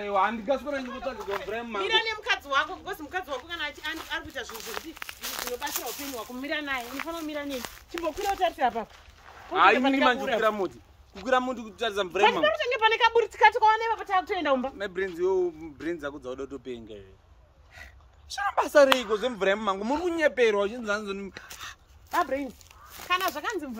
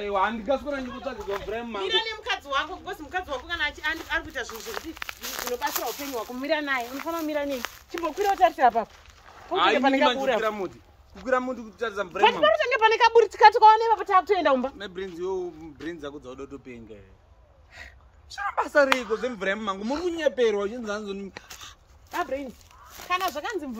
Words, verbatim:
Ewa andigasukura ndikutadza kuframe mangu. Mira nemukadzi wako because mukadzi wako kana ati ari kuita zvinhu zvekuti zvinobasira upenyu hwako mira naye unofana mira nei chimbokwira utarisira papo. Ai ndikura mudzi. Kukwira mundi kutaridza mbrema. Pati parutenge pane kaburi tikati kwaone ipapo takutoenda umba. My brains yo brains dzako dzaoda kutopenga. Shambasa riko zvembrema mangu muri kunyeperwa chinzanzo. Ah brains. Kana zvakanzi